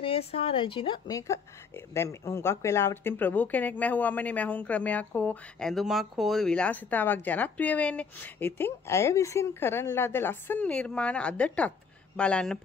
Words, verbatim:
රේසා රජින මේක දැන් හුඟක් වෙලාවට ඉතින් ප්‍රභූ කෙනෙක් මැහුවමනේ මැහුම් ක්‍රමයක් හෝ ඇඳුමක් හෝ විලාසිතාවක් ජනප්‍රිය වෙන්නේ. ඉතින් ඇය විසින් කරන ලද ලස්සන නිර්මාණ අදටත් බලන්න